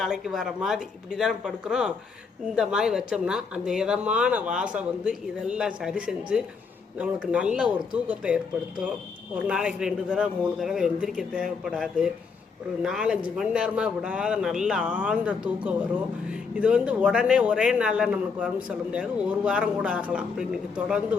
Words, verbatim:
தலைக்கு வர மாதிரி இப்படி தானே படுக்கிறோம். இந்த மாதிரி வச்சோம்னா அந்த இதமான வாசம் வந்து இதெல்லாம் சரி செஞ்சு நம்மளுக்கு நல்ல ஒரு தூக்கத்தை ஏற்படுத்தும். ஒரு நாளைக்கு ரெண்டு தடவை மூணு தடவை எந்திரிக்க தேவைப்படாது. ஒரு நாலஞ்சு மணி நேரமாக விடாத நல்ல ஆழ்ந்த தூக்கம் வரும். இது வந்து உடனே ஒரே நாளில் நம்மளுக்கு வரும்னு சொல்ல முடியாது. ஒரு வாரம் கூட ஆகலாம். அப்படி நீங்கள் தொடர்ந்து